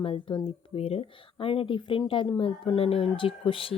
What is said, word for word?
ಮಲ್ತೊಂದಿಪ್ಪುವೆರ್ and different ಆದ್ ಮಲ್ಪುನನೆ ಒಂಜಿ ಖುಷಿ.